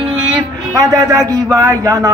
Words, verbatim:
Ada dagi vayana